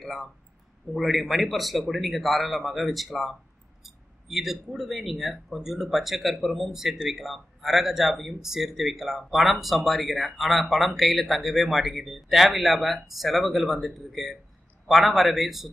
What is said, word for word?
உங்களுடைய மணி பர்ஸில் கூட நீங்கள் தாராளமாக வச்சுக்கலாம். இது கூடவே நீங்கள் கொஞ்சோண்டு பச்சை கற்பூரமும் சேர்த்து வைக்கலாம், அரகஜாவையும் சேர்த்து வைக்கலாம். பணம் சம்பாதிக்கிறேன் ஆனால் பணம் கையில் தங்கவே மாட்டேங்குது, தேவையில்லாத செலவுகள் வந்துட்டு இருக்கு, பண வரவே